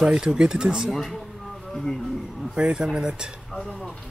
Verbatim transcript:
Try to get it inside. Wait a minute.